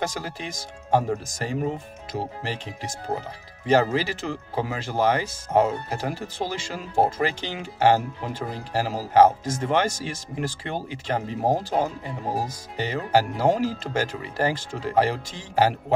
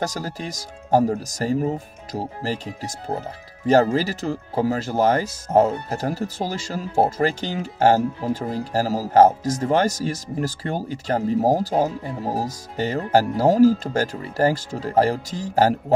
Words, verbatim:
facilities under the same roof to making this product. We are ready to commercialize our patented solution for tracking and monitoring animal health. This device is minuscule, it can be mounted on animals' hair and no need to battery thanks to the IoT and